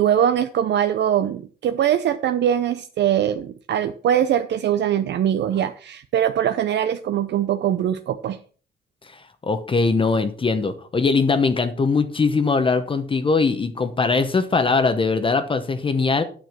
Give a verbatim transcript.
Huevón es como algo que puede ser también, este, al- puede ser que se usan entre amigos ya, pero por lo general es como que un poco brusco, pues. Ok, no entiendo. Oye, Linda, me encantó muchísimo hablar contigo y, y comparar esas palabras. De verdad la pasé genial.